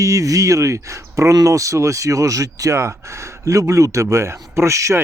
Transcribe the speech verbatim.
віри проносилось його життя. Люблю тебе. Прощай.